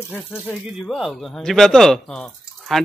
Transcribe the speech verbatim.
ଯିବା ତ।